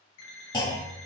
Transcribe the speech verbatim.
(no speech)